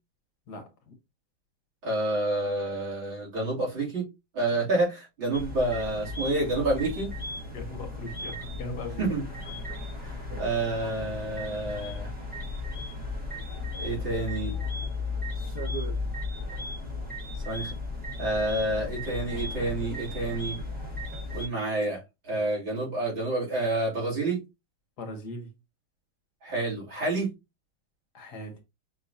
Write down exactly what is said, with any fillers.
لا. آه جنوب افريقي. آه جنوب آه اسمه ايه، جنوب امريكي. جنوب افريقيا، جنوب امريكا. آه... ايه تاني؟ شغال. ثواني. آه... ايه تاني ايه تاني ايه تاني قول معايا. آه... جنوب آه... جنوب آه... برازيلي. برازيلي. حلو. حالي. حالي.